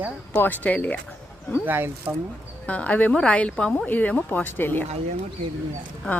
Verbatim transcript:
పాస్టేలియా, royal పాము, అవేమో royal పాము, ఇవేమో పాస్టేలియా.